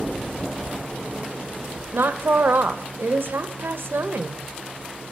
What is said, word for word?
Not far off. It is half past nine.